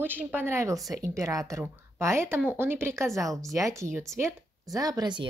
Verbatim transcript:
очень понравился императору, поэтому он и приказал взять ее цвет за образец.